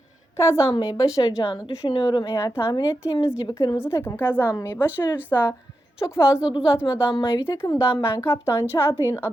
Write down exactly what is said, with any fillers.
kazanmayı başaracağını düşünüyorum. Eğer tahmin ettiğimiz gibi kırmızı takım kazanmayı başarırsa çok fazla uzatmadan Mavi takımdan ben Kaptan Çağatay'ın